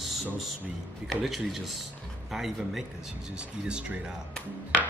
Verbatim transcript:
So sweet. You could literally just not even make this. You just eat it straight out.